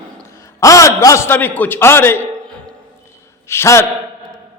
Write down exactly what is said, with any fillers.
आज वास्तविक कुछ और है। शायद